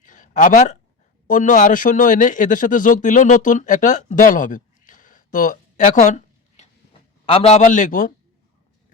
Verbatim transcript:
আবার অন্য আরও সৈন্য এনে এদের সাথে যোগ দিলেও নতুন একটা দল হবে। তো এখন আমরা আবার লিখব